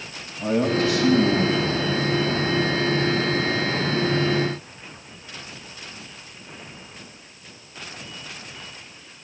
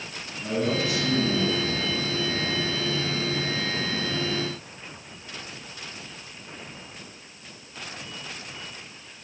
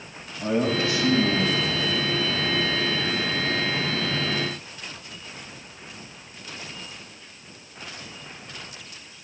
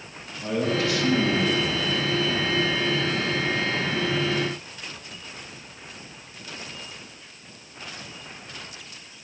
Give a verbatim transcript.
I ought to see you.